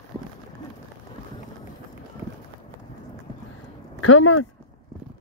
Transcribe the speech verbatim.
Come on.